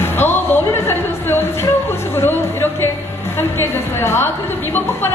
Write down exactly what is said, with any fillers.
어, 머리를 자르셨어요. 새로운 모습으로 이렇게 함께 해주셨어요. 아, 그래도 미버 폭발